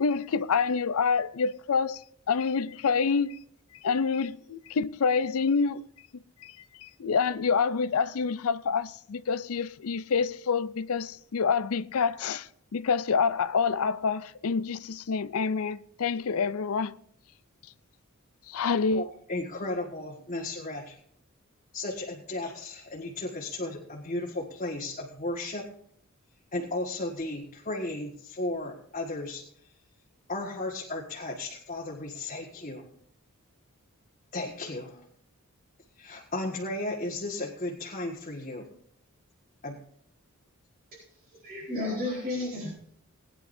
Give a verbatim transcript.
we will keep eyeing your, your cross, and we will pray, and we will keep praising you. And you are with us, you will help us, because you, you're faithful, because you are big God, because you are all above. In Jesus' name, amen. Thank you, everyone. Hallelujah. Incredible, Messeret. Such a depth, and you took us to a, a beautiful place of worship, and also the praying for others. Our hearts are touched. Father, we thank you. Thank you. Andrea, is this a good time for you? A